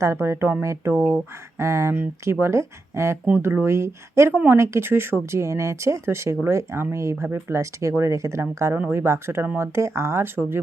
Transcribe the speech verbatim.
তারপরে টমেটো, কি বলে কুঁদলুই, এরকম অনেক কিছুই সবজি এনেছে। তো সেগুলোই আমি এইভাবে প্লাস্টিকে করে রেখে দিলাম, কারণ ওই বাক্সটার মধ্যে আর সবজি